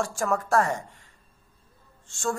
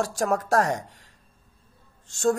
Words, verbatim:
और चमकता है।